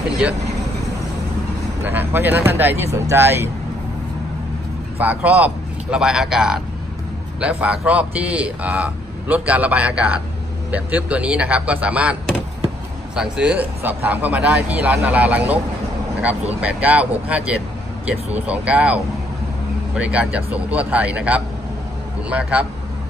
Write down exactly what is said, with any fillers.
ขึ้นเยอะนะฮะเพราะฉะนั้นท่านใดที่สนใจฝาครอบระบายอากาศและฝาครอบที่ลดการระบายอากาศแบบทึบตัวนี้นะครับก็สามารถสั่งซื้อสอบถามเข้ามาได้ที่ร้านนารารังนกนะครับศูนย์ แปด เก้า หก ห้า เจ็ด เจ็ด ศูนย์ สอง เก้าบริการจัดส่งทั่วไทยนะครับขอบคุณมากครับ